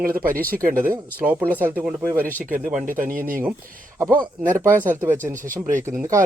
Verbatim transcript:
നിങ്ങളിത് പരീക്ഷിക്കേണ്ടത് സ്ലോപ്പുള്ള സ്ഥലത്ത് കൊണ്ടുപോയി പരീക്ഷിക്കരുത്, വണ്ടി തനിയെ നീങ്ങും. അപ്പോൾ നിരപ്പായ സ്ഥലത്ത് വെച്ചതിന് ശേഷം ബ്രേക്ക് നിന്ന് കാൽ